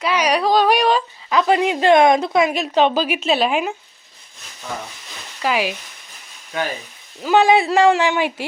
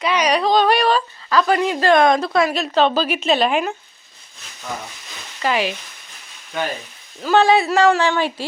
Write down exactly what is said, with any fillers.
काय हो होय हो आपण हे दुकान गेलो तेव्हा बघितलेलं आहे ना. काय काय मला नाव नाही माहिती.